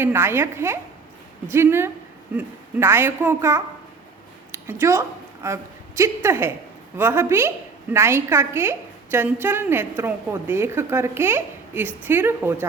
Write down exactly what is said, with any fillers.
नायक हैं, जिन नायकों का जो चित्त है वह भी नायिका के चंचल नेत्रों को देख करके स्थिर हो जाता है।